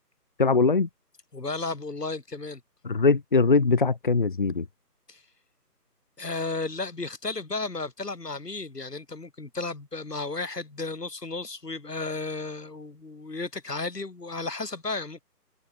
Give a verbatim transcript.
بتلعب أونلاين؟ وبالعب أونلاين كمان. الrate الrate بتاعك كام يا زميلي؟ آآ لأ بيختلف بقى ما بتلعب مع مين، يعني أنت ممكن تلعب مع واحد نُص، نُص ويبقى وريتك عالي وعلى حسب بقى يعني ممكن